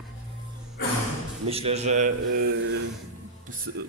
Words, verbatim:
Myślę, że